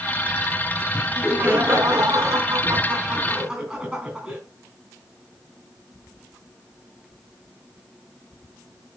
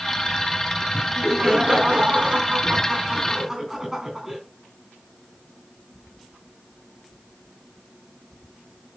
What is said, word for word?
(no speech)